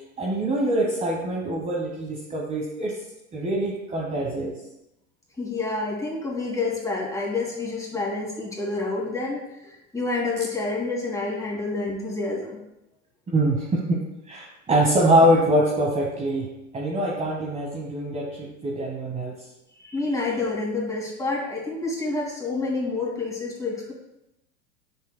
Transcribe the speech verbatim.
And you know, your excitement over little discoveries, it's really contagious. Yeah, I think we guess well. I guess we just balance each other out. Then you handle the challenges and I'll handle the enthusiasm. Hmm. And somehow it works perfectly. And you know, I can't imagine doing that trip with anyone else. Me neither. And the best part, I think we still have so many more places to explore.